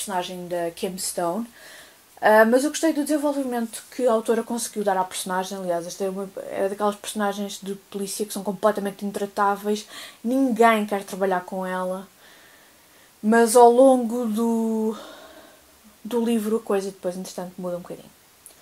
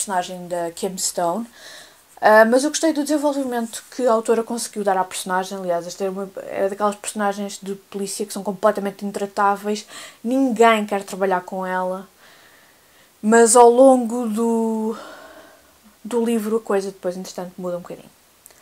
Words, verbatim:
personagem da Kim Stone. Uh, mas eu gostei do desenvolvimento que a autora conseguiu dar à personagem. Aliás, esta é, uma, é daquelas personagens de polícia que são completamente intratáveis. Ninguém quer trabalhar com ela. Mas ao longo do, do livro a coisa depois, entretanto, muda um bocadinho.